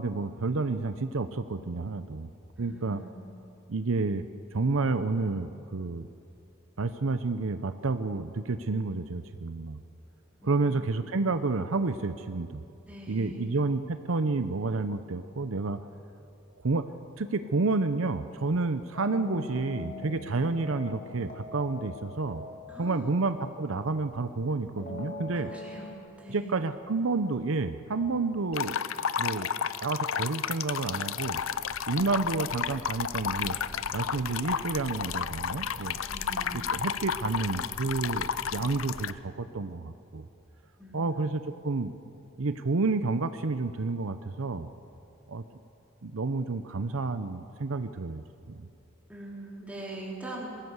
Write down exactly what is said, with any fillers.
뭐 별다른 이상 진짜 없었거든요, 하나도. 그러니까 이게 정말 오늘 그 말씀하신 게 맞다고 느껴지는 거죠, 제가 지금 막. 그러면서 계속 생각을 하고 있어요, 지금도. 이게 네. 이전 패턴이 뭐가 잘못되었고 내가 공원, 특히 공원은요, 저는 사는 곳이 되게 자연이랑 이렇게 가까운 데 있어서 정말 문만 밖으로 나가면 바로 공원이 있거든요. 근데 그래요? 네. 이제까지 한 번도, 예, 한 번도 뭐 나가서 걸을 생각을 안 하고 일만 보고 잠깐 가니까 이게 말씀드린 일조량이라잖아요. 네. 햇빛 받는 그 양도 되게 적었던 것 같고. 아, 그래서 조금 이게 좋은 경각심이 좀 드는 것 같아서 어, 좀 너무 좀 감사한 생각이 들어요, 지금. 음, 네, 일단